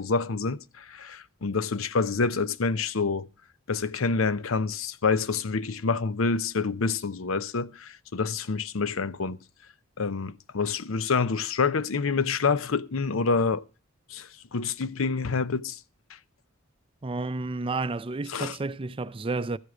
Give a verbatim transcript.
Sachen sind und dass du dich quasi selbst als Mensch so besser kennenlernen kannst, weißt, was du wirklich machen willst, wer du bist und so, weißt du? So, das ist für mich zum Beispiel ein Grund. Ähm, aber s- würdest du sagen, du struggles irgendwie mit Schlafrhythmen oder Good Sleeping Habits? Ähm, nein, also ich tatsächlich habe sehr, sehr